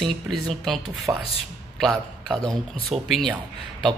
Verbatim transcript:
simples e um tanto fácil. Claro, cada um com sua opinião. Tá?